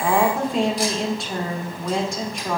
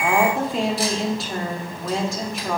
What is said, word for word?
All the family in turn went and tried